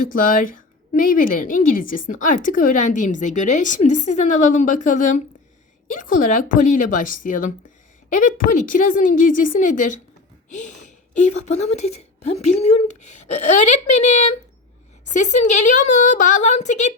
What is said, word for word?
Çocuklar, meyvelerin İngilizcesini artık öğrendiğimize göre şimdi sizden alalım bakalım. İlk olarak Polly ile başlayalım. Evet Polly, kirazın İngilizcesi nedir? Eyvah, bana mı dedi? Ben bilmiyorum. Öğretmenim, sesim geliyor mu? Bağlantı gitti.